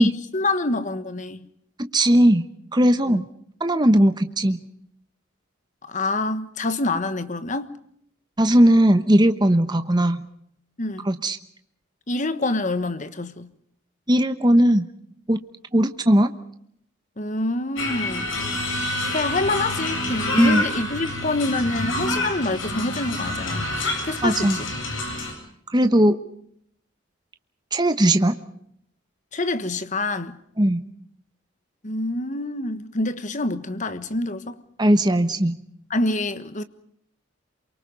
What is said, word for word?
십만 원 나가는 거네. 그치. 그래서 어. 하나만 등록했지. 아, 자수는 안 하네, 그러면? 자수는 일일권으로 가거나, 응. 그렇지. 일일권은 얼만데, 자수? 일일권은 오, 오, 육천 원? 음. 그냥 할만하지. 일일권이면은 한 시간 말고 정해주는 거 맞아요. 맞아. 그래도 최대 두 시간? 최대 두 시간? 응. 음, 근데 두 시간 못한다, 알지? 힘들어서? 알지, 알지. 아니,